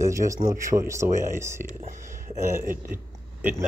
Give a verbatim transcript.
There's just no choice the way I see it. And it, it, it matters.